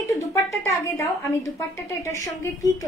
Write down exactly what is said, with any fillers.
একটু দুপাট্টাটা আগে দাও, আমি দুপাট্টাটা এটার সঙ্গে কি